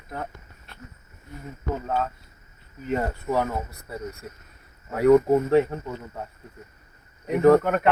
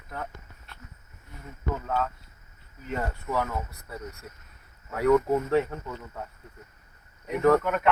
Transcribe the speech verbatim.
একটা তো লাশ ইয়া শোয়ানো অবস্থায় রয়েছে ভাই, ওর গন্ধ এখন পর্যন্ত আসতেছে।